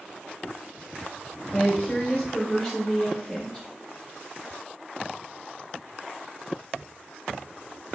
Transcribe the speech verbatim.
A curious perversity of fate.